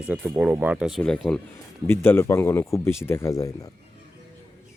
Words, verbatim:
এত বড় মাঠ আসলে এখন বিদ্যালয় প্রাঙ্গণে খুব বেশি দেখা যায় না।